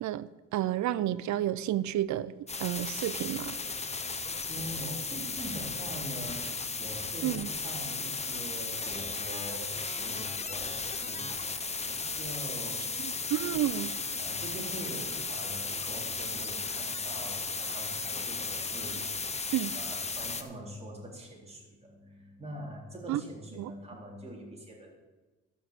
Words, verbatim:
那呃让你比较有兴趣的呃视频吗？嗯，最近的话呢，我会看嗯一些我觉得挺喜欢的视频，嗯就呃这就是呃很多时候你会看到刚才这个是嗯呃他们他们说这个潜水的，那这个啊潜水呢，他们就有一些的